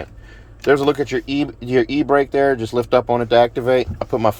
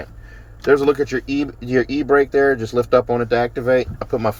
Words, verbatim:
There's a look at your e your e-brake there. Just lift up on it to activate. I put my